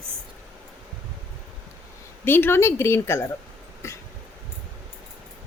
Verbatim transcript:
దీంట్లోనే green colour,